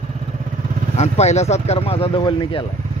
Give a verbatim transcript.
आणि पहिला सत्कार माझा धवलने केला.